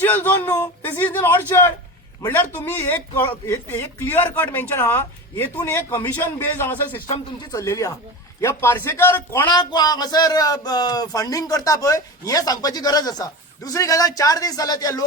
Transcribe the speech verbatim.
Official zone no, this is an orchard. म्हणल्यार तुम्ही एक एक क्लियर कट मेन्शन आहा येतून एक कमिशन बेस्ड हांगासर सिस्टम तुमची चल्लेली आहा. ह्या पार्सेकर कोणाक हांगासर फंडिंग करता पळय हें सांगपाची गरज आसा. दुसरी गजाल चार दीस जाल्यात ह्या